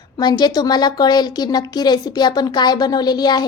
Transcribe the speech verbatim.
म्हणजे तुम्हाला कळेल की नक्की रेसिपी आपण काय बनवलेली आहे.